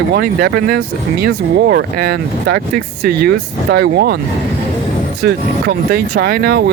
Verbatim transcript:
Taiwan independence means war, and tactics to use Taiwan to contain China will